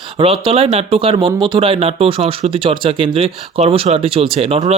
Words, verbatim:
রথতলায় নাট্যকার মন্মথ রায় নাট্য ও সংস্কৃতি চর্চা কেন্দ্রে কর্মশালাটি চলছে। নটরাজ